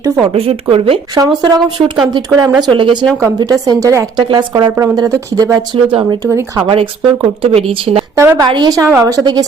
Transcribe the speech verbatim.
একটু ফটোশুট করবে। সমস্ত রকম শুট কমপ্লিট করে আমরা চলে গেছিলাম কম্পিউটার সেন্টারে। একটা ক্লাস করার পর আমাদের এত খিদে পাচ্ছিল, তো আমরা একটুখানি খাবার এক্সপ্লোর করতে বেরিয়েছিলাম। তারপর বাড়ি এসে আমার বাবার সাথে